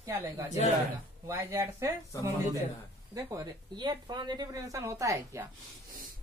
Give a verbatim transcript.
क्या लेगा, जेड लेगा, वाई जेड से संबंधित है। देखो ये ट्रांजिटिव रिलेशन होता है क्या,